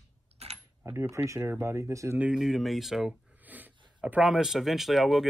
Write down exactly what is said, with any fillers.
I do appreciate everybody. This is new, new to me, so I promise eventually I will get